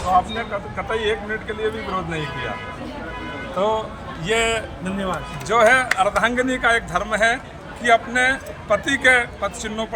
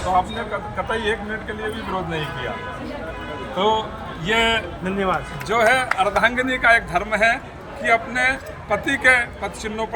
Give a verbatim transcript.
तो आपने कतई एक मिनट के लिए भी विरोध नहीं किया। तो ये धन्यवाद। जो है अर्धांगिनी का एक धर्म है कि अपने पति के पद चिन्हों